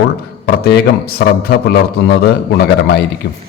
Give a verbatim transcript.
പ്രത്യേകം ശ്രദ്ധ പുലർത്തുന്നത് ഗുണകരമായിരിക്കും.